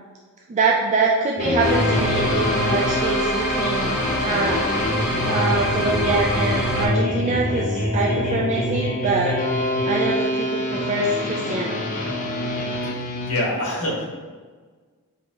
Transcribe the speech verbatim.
that that could be happening to me if uh, choosing between um, uh, Colombia and Argentina because I prefer Messi, but I know that people prefers Cristiano. Yeah.